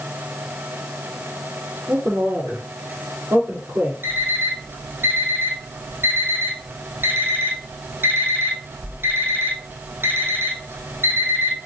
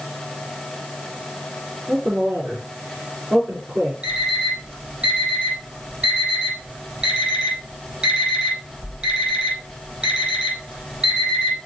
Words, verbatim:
Open the letter. Open it quick.